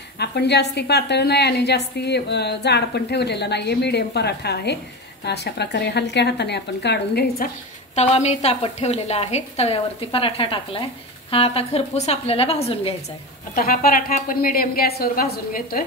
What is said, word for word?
आपण जास्ती पातळ नाही आणि जास्ती जाड पण ठेवलेला नाहीये, मीडियम पराठा आहे। अशा प्रकारे हलक्या हाताने आपण काढून घ्यायचा। तवा मी तापत ठेवलेला आहे, तव्यावरती पराठा टाकलाय। हा आता खरपूस आपल्याला भाजून घ्यायचा आहे। आता हा पराठा आपण मीडियम गॅसवर भाजून घेतोय।